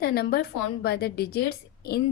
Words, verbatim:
the number formed by the digits in